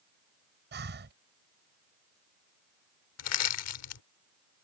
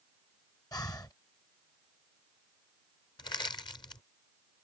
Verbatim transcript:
(no speech)